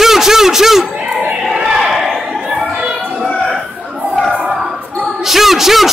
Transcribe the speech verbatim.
Shoot, shoot, shoot. Shoot, shoot,